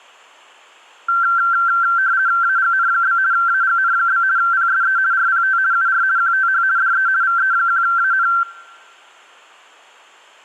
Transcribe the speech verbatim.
(no speech)